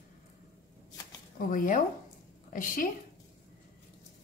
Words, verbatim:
Ho veieu? Així.